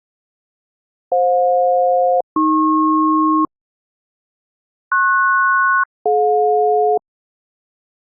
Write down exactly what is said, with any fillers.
(no speech)